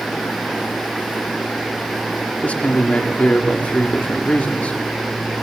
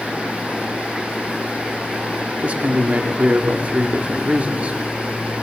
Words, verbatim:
This can be made clear by three different reasons.